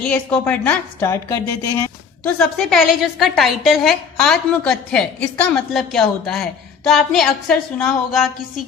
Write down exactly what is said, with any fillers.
चलिए इसको पढ़ना स्टार्ट कर देते हैं। तो सबसे पहले जो इसका टाइटल है आत्मकथ्य, इसका मतलब क्या होता है? तो आपने अक्सर सुना होगा किसी